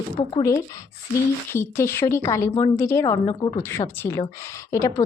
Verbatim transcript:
পুকুরের শ্রী সিদ্ধেশ্বরী কালী মন্দিরের অন্নকূট উৎসব ছিল। এটা